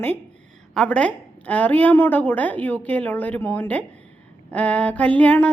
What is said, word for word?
അവിടെ റിയാമോടെ കൂടെ യു കെയിലുള്ളൊരു മോൻ്റെ കല്യാണ